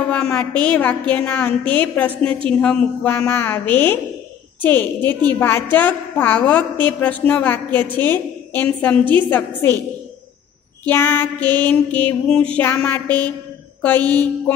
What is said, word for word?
બનાવવા માટે વાક્યના અંતે પ્રશ્નચિહ્ન મૂકવામાં આવે છે, જેથી વાચક ભાવક તે પ્રશ્ન વાક્ય છે એમ સમજી શકશે. ક્યાં, કેમ, કેવું, શા માટે, કઈ,